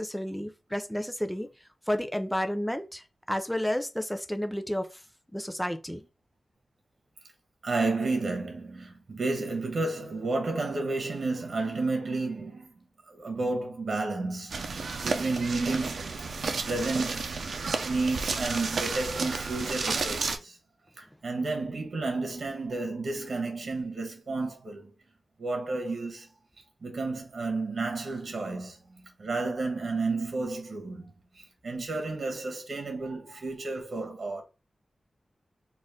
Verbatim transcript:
necessarily necessary for the environment as well as the sustainability of the society. I agree that Bas- because water conservation is ultimately about balance between meeting present needs and protecting future resources. And then people understand the disconnection responsible water use becomes a natural choice rather than an enforced rule, ensuring a sustainable future for all.